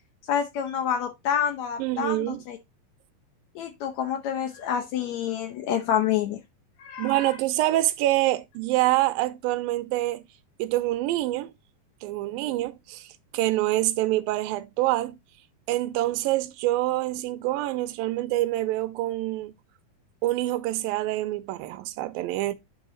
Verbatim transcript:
sabes que uno va adoptando, Ujú. adaptándose. ¿Y tú cómo te ves así en, en familia? Bueno, tú sabes que ya actualmente yo tengo un niño, tengo un niño que no es de mi pareja actual. Entonces yo en cinco años realmente me veo con un hijo que sea de mi pareja, o sea, tener